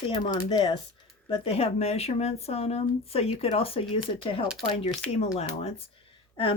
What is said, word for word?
see them on this, but they have measurements on them, so you could also use it to help find your seam allowance. Um,